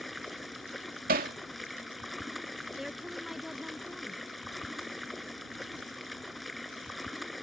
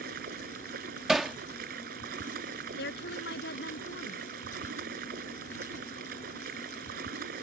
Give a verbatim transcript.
They're cleaning my dead man's body.